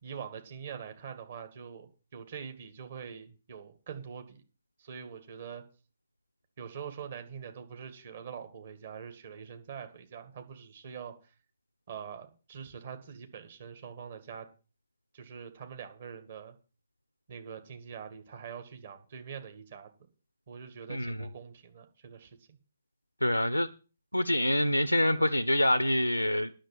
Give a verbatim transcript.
以往的经验来看的话，就有这一笔就会有更多笔，所以我觉得有时候说难听点，都不是娶了个老婆回家，而是娶了一身债回家。他不只是要呃支持他自己本身双方的家，就是他们两个人的那个经济压力，他还要去养对面的一家子，我就觉得挺不嗯，公平的这个事情。对啊，就不仅年轻人不仅就压力